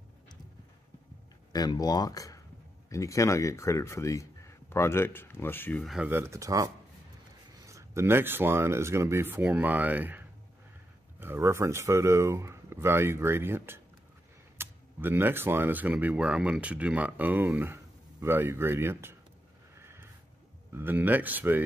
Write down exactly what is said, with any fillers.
and block, and you cannot get credit for the project unless you have that at the top. The next line is going to be for my uh, reference photo value gradient. The next line is going to be where I'm going to do my own value gradient. The next space